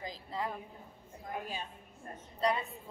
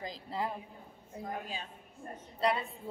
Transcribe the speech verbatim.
right now. Oh yeah, that is